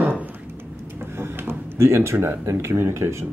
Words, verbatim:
The internet and communication.